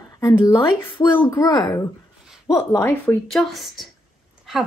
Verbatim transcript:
and life will grow. What life? We just